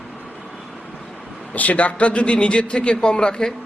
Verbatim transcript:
সে doctor যদি নিজের থেকে কম রাখে